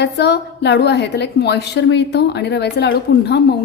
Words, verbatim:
रव्याचं लाडू आहे त्याला एक मॉइश्चर मिळतं आणि रव्याचा लाडू पुन्हा मऊ